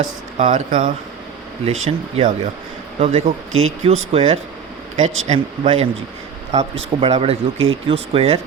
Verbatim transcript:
Plus are का relation ये आ गया। तो अब देखो के Q square H M by M G, आप इसको बड़ा बड़ा लिखो, के क्यू स्क्वायर